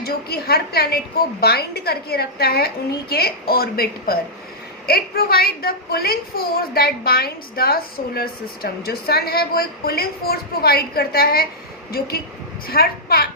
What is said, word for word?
जो कि हर प्लैनेट को बाइंड करके रखता है उन्हीं के ऑर्बिट पर। It provide the pulling force that binds the solar system. जो सन है वो एक पुलिंग फोर्स प्रोवाइड करता है जो कि हर